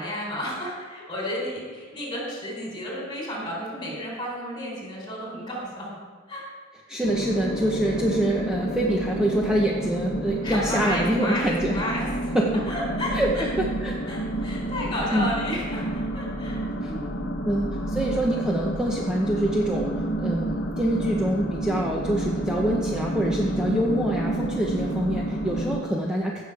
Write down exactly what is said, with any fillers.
练嘛。我觉得你那个十几集都是非常搞笑，就每个人发他们恋情的时候都很搞笑。是的，是的，就是就是呃，菲比还会说他的眼睛呃要瞎了那种感觉。太搞笑了你。嗯，所以说你可能更喜欢就是这种嗯电视剧中比较就是比较温情啊，或者是比较幽默呀、风趣的这些封面，有时候可能大家